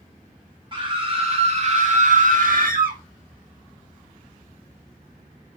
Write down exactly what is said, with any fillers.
(no speech)